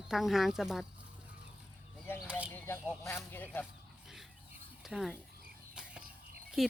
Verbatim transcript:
ทางหางสะบัดยังยังยังออกน้ำเยอะครับใช่ขี้